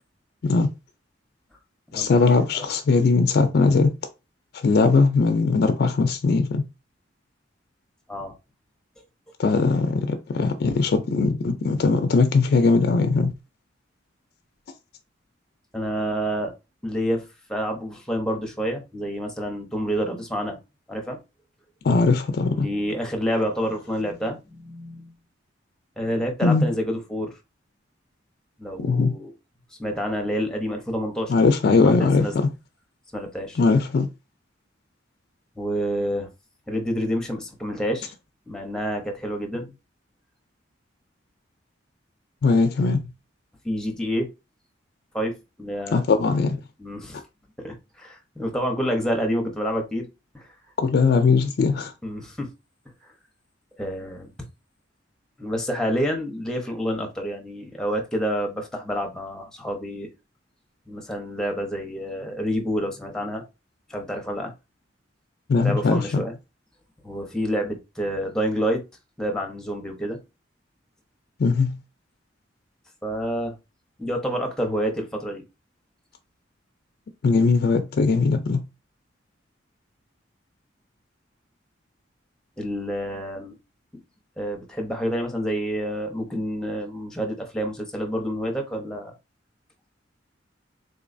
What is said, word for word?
آه. بس أنا بلعب بالشخصية دي من ساعة ما نزلت في اللعبة، من من أربع خمس سنين، فاهم؟ اه. ف يعني شاط... متم- متمكن فيها جامد أوي، فاهم؟ انا ليا في العاب اوفلاين برضو شويه، زي مثلا توم ريدر لو تسمع عنها، عارفها؟ أعرفها طبعا. دي اخر لعبه يعتبر اوفلاين لعبتها. آه لعبت العاب تانية مم. زي جاد اوف وور، مم. لو سمعت عنها، اللي هي القديمه ألفين وتمنتاشر، عارفها، أيوه أيوه، واحده لسه نازله عارفها. بس ما لعبتهاش. عارفها. و ريد ديد ريديمشن بس ما كملتهاش، مع انها كانت حلوه جدا. وهي كمان. في جي تي اي خمسة اللي اه هي طبعا يعني. مم. وطبعا كل الاجزاء القديمه كنت بلعبها كتير. كلنا لاعبين جي تي إيه. مم. آه، بس حاليا ليا في الاونلاين اكتر، يعني اوقات كده بفتح بلعب مع اصحابي، مثلا لعبه زي آه، ريبو لو سمعت عنها، مش عارف تعرفها ولا لا. لا لعبه مش فن عارف، لا. شويه. وفي لعبه داينج لايت، لعبه عن زومبي وكده. مم. ف دي يعتبر اكتر هواياتي الفتره دي. جميلة، بقت جميلة كلها. ال- آه، بتحب حاجه تانية مثلا زي آه، ممكن آه، مشاهده افلام ومسلسلات برضو من هواياتك ولا؟